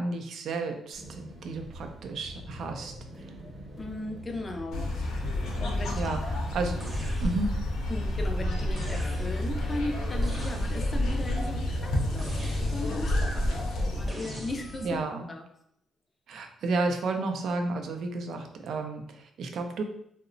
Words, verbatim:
nicht selbst, die du praktisch hast. Genau. Wenn ja, also... Mhm. Genau, wenn ich die nicht erfüllen kann, dann ja, man ist dann wieder in so einem Kreislauf. Man ist nicht gesund. Ja. Ja, ich wollte noch sagen, also wie gesagt, ähm, ich glaube, du